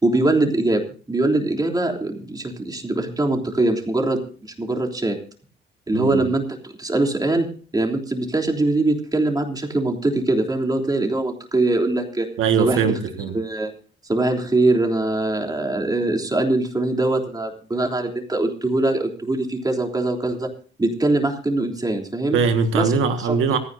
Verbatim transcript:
وبيولد إجابة بيولد إجابة بشكل تبقى شكلها منطقية، مش مجرد مش مجرد شات. اللي هو لما انت تسأله سؤال، يعني انت بتلاقي شات جي بي تي بيتكلم معاك بشكل منطقي كده، فاهم؟ اللي هو تلاقي الإجابة منطقية، يقول لك ايوه صباح فهمت الخير، فهمت. آه، صباح الخير، انا آه، السؤال الفلاني دوت انا بناء على اللي انت قلته لك قلته لي فيه كذا وكذا وكذا. بيتكلم معاك كأنه انسان، فاهم؟ فاهم، انتوا بس عاملين فبيوصل عاملين لك.